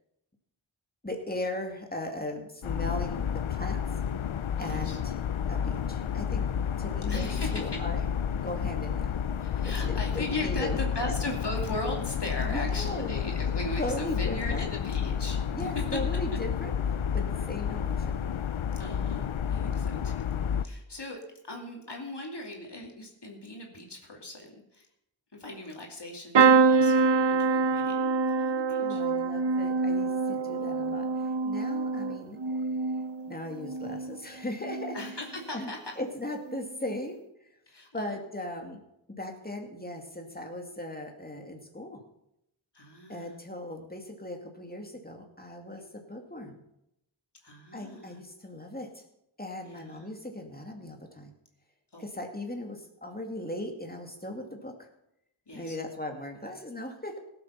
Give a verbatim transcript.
The air, uh, uh, smelling the plants and a beach. I think to me those two are go hand in hand. It's it, I the think you've got the feeling. best of both worlds there, actually. No, If we mix a totally vineyard different. and a Yes, totally beach. different, but the same emotion. Uh, I think so too. So um, I'm wondering, in, in being a beach person and finding relaxation, do you also enjoy reading Oh, I along love it. I used to do that a lot. Now, I mean, now I use glasses. the beach? It's not the same, but um, back then, yes, since I was uh, uh, in school ah, until basically a couple years ago, I was a bookworm. I, I ah, used to love it. And my mom yeah. used to get mad at me all the time because Oh, I even it was already late and I was still with the book. Maybe yes. that's why I'm wearing glasses now.